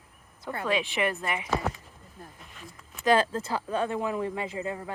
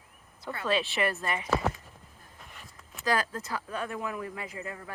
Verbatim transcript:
Hopefully Probably. it shows there. The the top, the other one we measured over by